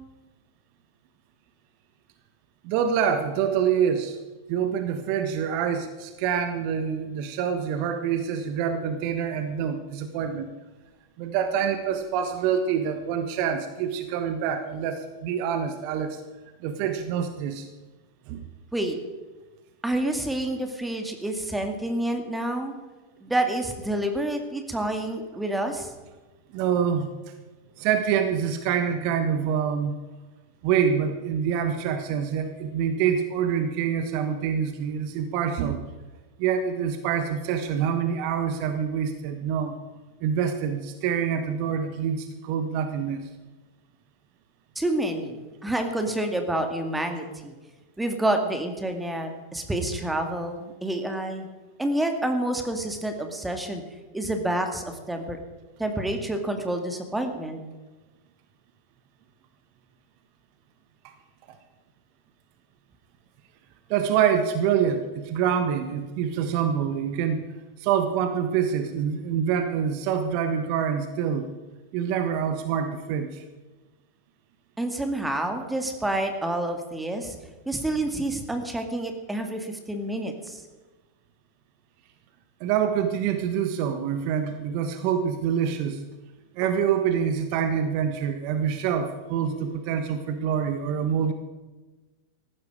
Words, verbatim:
Don't laugh, it totally is. You open the fridge, your eyes scan the, the shelves, your heart races, you grab a container, and no, disappointment. But that tiny plus possibility, that one chance, keeps you coming back. And let's be honest, Alex, the fridge knows this. Wait, are you saying the fridge is sentient now? That is deliberately toying with us? No, sentient is this kind of kind of um, way, but in the abstract sense, yet it maintains order and chaos simultaneously. It is impartial, yet it inspires obsession. How many hours have we wasted? No, invested, staring at the door that leads to cold nothingness. Too many. I'm concerned about humanity. We've got the internet, space travel, A I, and yet our most consistent obsession is a box of temper- temperature controlled disappointment. That's why it's brilliant. It's grounding. It keeps us humble. You can solve quantum physics, in- invent a self-driving car, and still, you'll never outsmart the fridge. And somehow, despite all of this, you still insist on checking it every fifteen minutes. And I will continue to do so, my friend, because hope is delicious. Every opening is a tiny adventure. Every shelf holds the potential for glory or a moldy